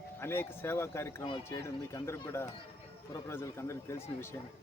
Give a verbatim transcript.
అనేక సేవా కార్యక్రమాలు చేయడం మీకు అందరికి కూడా పుర ప్రజలకు అందరికీ తెలిసిన విషయం.